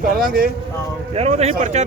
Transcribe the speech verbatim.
ਕਰਾਂਗੇ ਯਾਰ ਉਹ ਤਾਂ ਅਸੀਂ ਪਰਚਾ